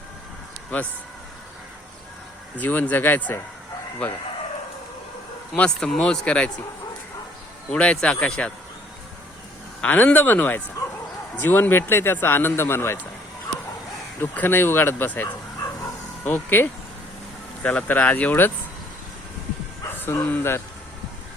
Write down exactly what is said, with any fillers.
बस जीवन जगायचं आहे बघा, मस्त मौज करायची, उडायचं आकाशात, आनंद मनवायचा. जीवन भेटलंय त्याचा आनंद मनवायचा, दुःख नाही उगाडत बसायचं. ओके चला, तर आज एवढंच. सुंदर